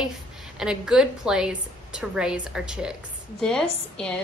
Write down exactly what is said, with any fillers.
and a good place to raise our chicks. This is